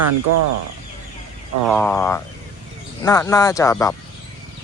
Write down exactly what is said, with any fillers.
งานก็เอ่อน่าน่าจะแบบ